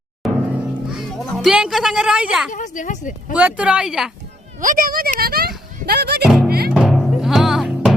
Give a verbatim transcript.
তুই এঙ্ক সঙ্গে রই যা হাসদে হাসদে ও তুই রই যা ও দে ও দে দাদা দাদা দে হ্যাঁ